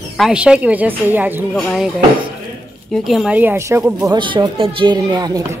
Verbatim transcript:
आयशा की वजह से ही आज हम लोग आए गए, क्योंकि हमारी आयशा को बहुत शौक था जेल में आने का।